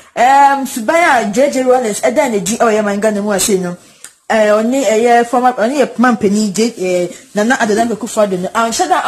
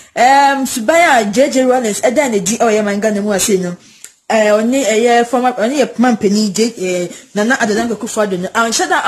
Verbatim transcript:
Um, Shibaya, J J Wallace, a dandy, oh, yeah, my gun, and was saying, only a year from only a pumping, Nana, other than the Kufadun. I said that.